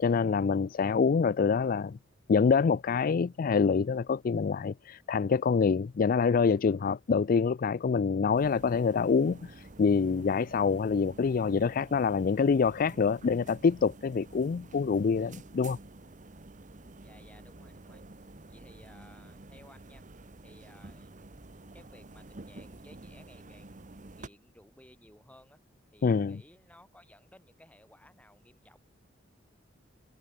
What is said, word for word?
cho nên là mình sẽ uống, rồi từ đó là dẫn đến một cái cái hệ lụy, đó là có khi mình lại thành cái con nghiện, và nó lại rơi vào trường hợp đầu tiên lúc nãy của mình nói là có thể người ta uống vì giải sầu hay là vì một cái lý do gì đó khác, nó là, là những cái lý do khác nữa để người ta tiếp tục cái việc uống uống rượu bia đó, đúng không? Dạ dạ đúng rồi đúng rồi. Vậy thì uh, theo anh nha, thì uh, cái việc mà tình trạng giới trẻ ngày càng nghiện rượu bia nhiều hơn á, thì ừ. anh nghĩ nó có dẫn đến những cái hệ quả nào nghiêm trọng?